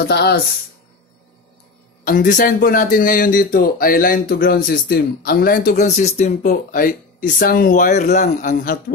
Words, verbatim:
sa taas. Ang design po natin ngayon dito ay line to ground system. Ang line to ground system po ay isang wire lang ang hot